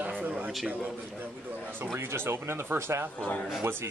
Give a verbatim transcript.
I feel like we cheat. So were you just open in the first half, or was he?